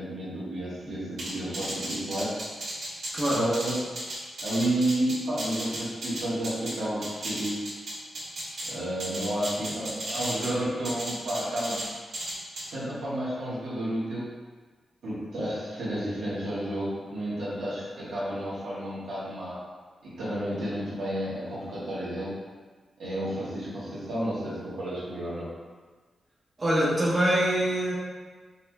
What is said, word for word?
Credo che sia sentito qualche qua. Guarda, ogni fatto che questi soldi applicano tutti nuovi, há um jogador que eu acaba de certa forma acho que é um jogador útil porque traz cenas diferentes ao jogo, no entanto acho que acaba de uma forma um bocado má e que também não entendo muito bem a, a convocatória dele. É o Francisco Conceição, não sei se concordas comigo ou não. Olha, também